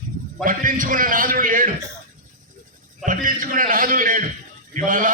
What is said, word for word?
పట్టించుకున్న నాదుడు లేడు పట్టించుకున్న నాదుడు లేడు ఇవాళ